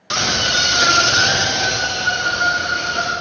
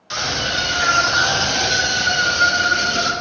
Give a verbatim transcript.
(no speech)